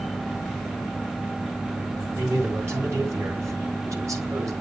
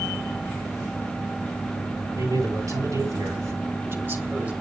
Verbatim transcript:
They knew the motility of the Earth, which was supposed